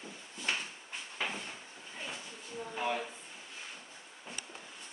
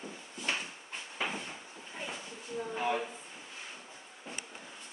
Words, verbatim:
はい。